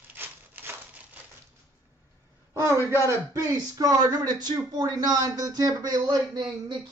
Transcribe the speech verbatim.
Oh, we've got a base card, number to two forty-nine for the Tampa Bay Lightning, Nick